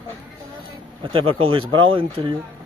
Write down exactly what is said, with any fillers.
А тебе колись брали інтерв'ю?